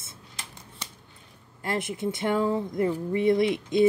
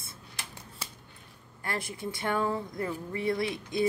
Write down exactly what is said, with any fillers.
As you can tell, there really is